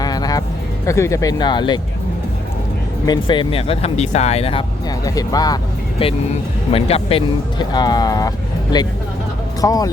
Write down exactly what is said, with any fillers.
นะครับก็คือจะเป็นเหล็กเมนเฟรมเนี่ยก็ทำดีไซน์นะครับเนี่ยจะเห็นว่าเป็นเหมือนกับเป็นเหล็กท่อ